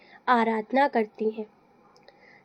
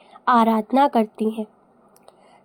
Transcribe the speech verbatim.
आराधना करती हैं।